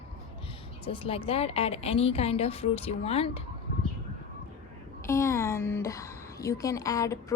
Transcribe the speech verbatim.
just like that. Add any kind of fruits you want, and you can add